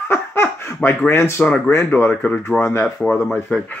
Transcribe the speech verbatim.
My grandson or granddaughter could have drawn that for them, I think.